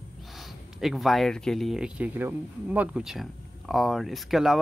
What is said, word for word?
एक वायर के लिए, एक चीज़ के लिए, बहुत कुछ है। और इसके अलावा